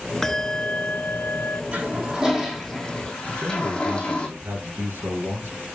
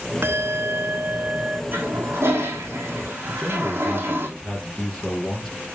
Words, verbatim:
Generally, companies have to do so once